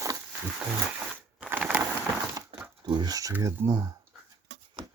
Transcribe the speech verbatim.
Tutaj tu jeszcze jedna.